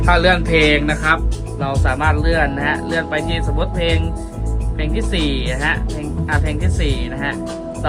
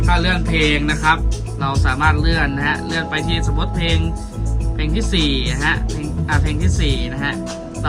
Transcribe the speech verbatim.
ถ้าเลื่อนเพลงนะครับเราสามารถเลื่อนนะฮะเลื่อนไปที่สมมติเพลงเพลงที่สี่นะฮะเพลงอ่าเพลงที่สี่นะฮะ